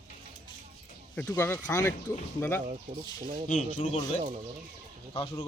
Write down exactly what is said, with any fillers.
একটু কাকা খান একটু দাদা শুরু করবে খাওয়া শুরু